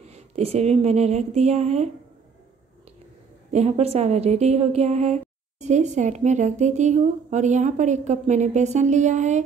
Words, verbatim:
तो इसे भी मैंने रख दिया है। यहाँ पर सारा रेडी हो गया है, इसे साइड में रख देती हूँ। और यहाँ पर एक कप मैंने बेसन लिया है,